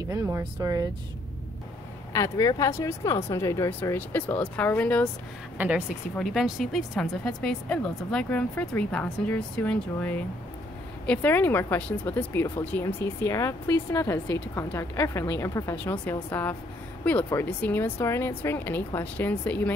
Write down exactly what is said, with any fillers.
even more storage. At the rear, passengers can also enjoy door storage as well as power windows, and our sixty forty bench seat leaves tons of headspace and loads of legroom for three passengers to enjoy. If there are any more questions about this beautiful G M C Sierra, please do not hesitate to contact our friendly and professional sales staff. We look forward to seeing you in store and answering any questions that you may